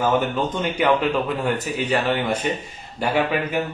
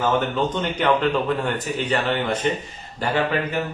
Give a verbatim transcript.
আমাদের নতুন একটি আউটলেট ওপেন হয়েছে এই জানুয়ারি মাসে ঢাকা প্যান্টন